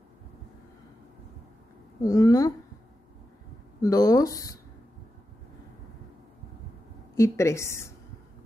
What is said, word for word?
uno, dos y tres.